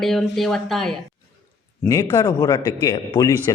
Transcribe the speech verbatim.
ನಡೆಯುವಂತೆ ಒತ್ತಾಯ. ನೇಕಾರ ಹೋರಾಟಕ್ಕೆ ಪೊಲೀಸ್